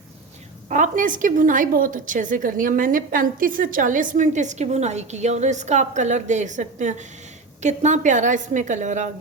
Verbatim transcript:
आपने इसकी बुनाई बहुत अच्छे से करनी है। मैंने पैंतीस से चालीस मिनट इसकी बुनाई की है और इसका आप कलर देख सकते हैं कितना प्यारा इसमें कलर आ गया।